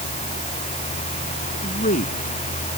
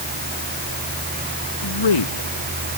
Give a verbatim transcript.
Wait.